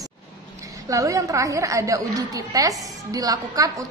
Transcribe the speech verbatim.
Lalu yang terakhir ada uji T-test dilakukan